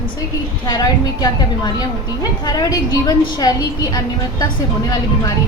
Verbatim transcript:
जैसे कि थायराइड में क्या क्या बीमारियां होती हैं। थायराइड एक जीवन शैली की अनियमितता से होने वाली बीमारी